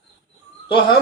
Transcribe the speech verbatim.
तो हम